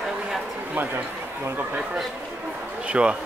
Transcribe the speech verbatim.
So we have to. Come on, John. You want to go pay for it? Sure.